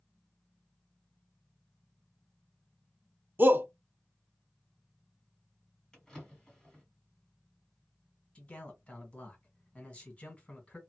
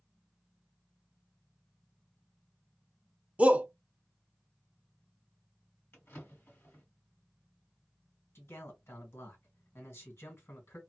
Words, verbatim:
Oh! She galloped down a block, and as she jumped from a curtain